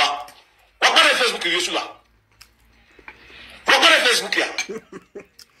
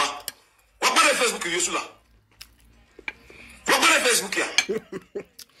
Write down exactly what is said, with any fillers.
Wa ba Facebook Yesu la. Wa ba Facebook ya.